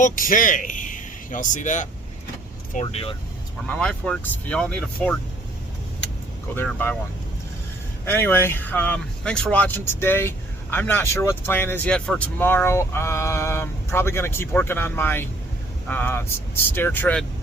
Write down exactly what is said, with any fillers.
Okay, y'all see that? Ford dealer. It's where my wife works. If y'all need a Ford, go there and buy one. Anyway, um, thanks for watching today. I'm not sure what the plan is yet for tomorrow. Um, probably going to keep working on my uh, stair tread